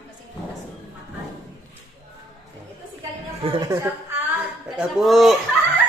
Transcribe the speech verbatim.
Kasi kita suruh makan. Itu si Kalingap po. Shout out. Kalingap po.